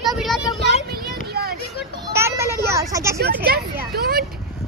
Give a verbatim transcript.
video ten million years ten million years I guess you don't